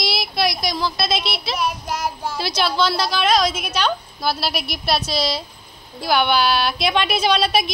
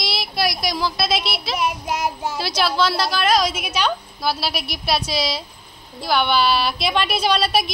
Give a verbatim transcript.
কই কই মুখটা দেখি একটু তুমি চোখ বন্ধ করো ওইদিকে যাও তোমার জন্য একটা গিফট আছে কি বাবা কে পাঠিয়েছে বলো তো